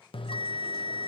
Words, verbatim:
(no speech)